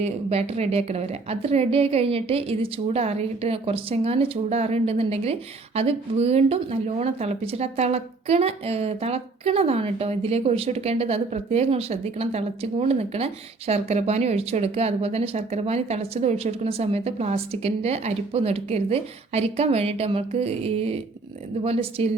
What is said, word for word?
Batter റെഡിയാക്കണ വരെ. അത് റെഡിയായി കഴിഞ്ഞിട്ട് ഇത് ചൂടാറിയിട്ട് കുറച്ചെങ്ങാനും ചൂടാറിയിട്ടുണ്ടെന്നുണ്ടെങ്കിൽ അത് വീണ്ടും നല്ലോണം തിളപ്പിച്ചിട്ട് ആ തിളക്കണ തിളക്കണതാണ് കേട്ടോ ഇതിലേക്ക് ഒഴിച്ചു കൊടുക്കേണ്ടത്. അത് പ്രത്യേകം ശ്രദ്ധിക്കണം. തിളച്ചുകൊണ്ട് നിൽക്കണ ശർക്കര പാനി ഒഴിച്ചു കൊടുക്കുക. അതുപോലെ തന്നെ ശർക്കര പാനി തിളച്ചത് ഒഴിച്ചു കൊടുക്കുന്ന സമയത്ത് പ്ലാസ്റ്റിക്കിൻ്റെ അരിപ്പൊന്നും എടുക്കരുത്. അരിക്കാൻ വേണ്ടിയിട്ട് നമുക്ക് ഈ ഇതുപോലെ സ്റ്റീൽ